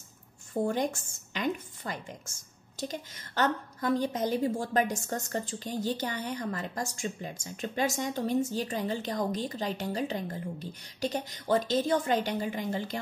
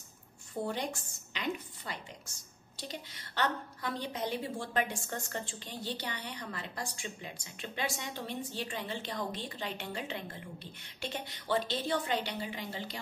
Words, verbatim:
Four x and five x. ठीक है, अब हम ये पहले भी बहुत बार डिस्कस कर चुके हैं, ये क्या है, हमारे पास ट्रिपलेट्स हैं। ट्रिपलेट्स हैं तो मीन्स ये ट्रायंगल क्या होगी, एक राइट एंगल ट्रायंगल होगी। ठीक है, और area of right angle triangle क्या